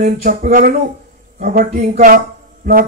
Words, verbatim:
నేను చెప్పగలను. కాబట్టి ఇంకా నాకు